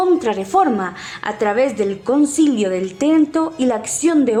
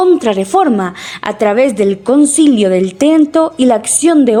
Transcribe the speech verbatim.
Contrarreforma a través del Concilio del Trento y la acción de